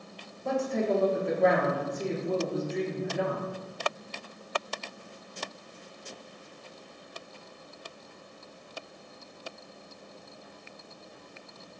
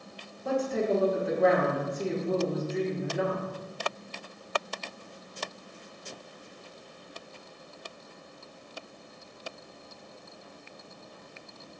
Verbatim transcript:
Let's take a look at the ground and see if Will was dreaming or not.